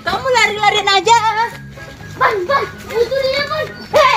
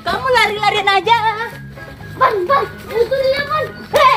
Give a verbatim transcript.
Kamu lari-larian aja. Ban, ban, itu dia, ban.